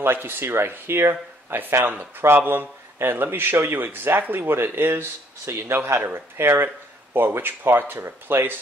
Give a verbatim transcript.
Like you see right here, I found the problem, and let me show you exactly what it is so you know how to repair it or which part to replace.